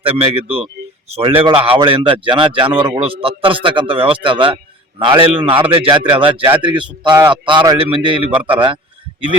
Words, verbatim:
ತಾರತಮ್ಯಾಗಿದ್ದು ಸೊಳ್ಳೆಗಳ ಹಾವಳಿಯಿಂದ ಜನ ಜಾನುವಾರುಗಳು ತತ್ತರಿಸ್ತಕ್ಕಂಥ ವ್ಯವಸ್ಥೆ ಅದ. ನಾಳೆ ನಾಡದೇ ಜಾತ್ರೆ ಅದ. ಜಾತ್ರೆಗೆ ಸುತ್ತ ಹತ್ತಾರು ಹಳ್ಳಿ ಮಂದಿ ಇಲ್ಲಿ ಬರ್ತಾರ. ಇಲ್ಲಿ